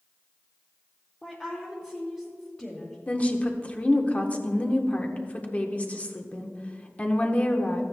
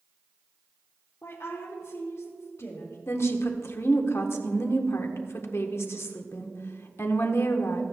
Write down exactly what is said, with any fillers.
Why, I haven't seen you since dinner. Then she put three new cots in the new part for the babies to sleep in, and when they arrived,